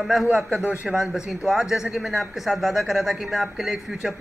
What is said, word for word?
मैं हूँ आपका दोस्त शिवांश बसीन। तो आज जैसा कि मैंने आपके साथ वादा करा था कि मैं आपके लिए एक फ्यूचर